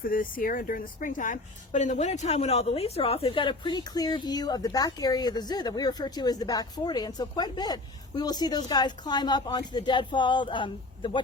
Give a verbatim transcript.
for this here and during the springtime, but in the wintertime when all the leaves are off, they've got a pretty clear view of the back area of the zoo that we refer to as the back forty, and so quite a bit we will see those guys climb up onto the deadfall, um, the what